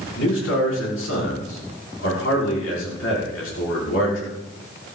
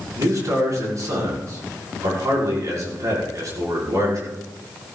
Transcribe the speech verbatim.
New Stars and Sons are hardly as emphatic as Lord Wardrobe.